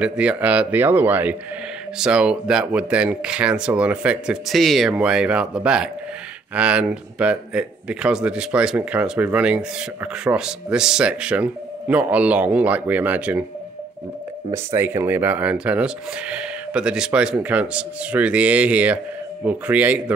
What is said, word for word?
the, uh, the other way. So that would then cancel an effective T E M wave out the back. And but it, because the displacement currents we're running th across this section, not along like we imagine mistakenly about antennas, but the displacement currents through the air here will create the